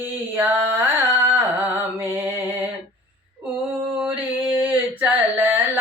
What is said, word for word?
में उड़ी चल